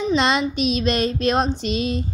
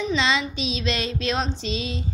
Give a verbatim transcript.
天南地北别忘记。